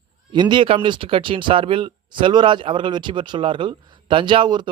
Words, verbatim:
இந்திய கம்யூனிஸ்ட் கட்சியின் சார்பில் செல்வராஜ் அவர்கள் வெற்றி பெற்றுள்ளார்கள். தஞ்சாவூர்